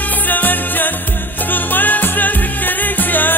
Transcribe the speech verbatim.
severken durmaya sevdikleri gel.